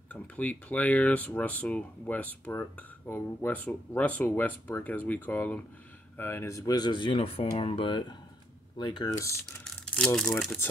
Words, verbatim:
Complete players, Russell Westbrook, or Russell, Russell Westbrook as we call him, uh, in his Wizards uniform, but Lakers logo at the top.